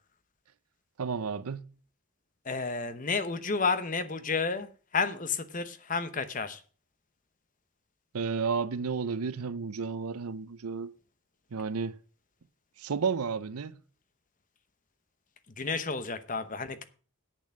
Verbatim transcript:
Tamam abi. Ee, ne ucu var ne bucağı. Hem ısıtır hem kaçar. Ee, abi ne olabilir? Hem ocağı var hem bucağı. Yani soba mı abi ne? Güneş olacaktı abi. Hani